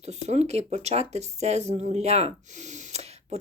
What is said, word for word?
стосунки і почати все з нуля.